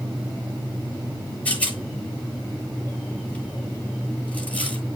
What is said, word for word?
(no speech)